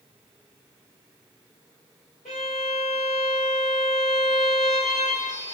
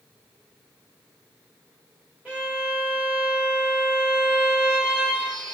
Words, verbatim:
(no speech)